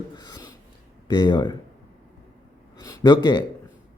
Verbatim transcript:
배열 몇 개?